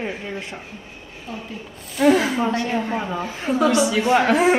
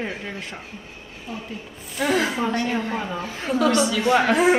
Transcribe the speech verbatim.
这个色。哦，对，放鲜花呢，不习惯。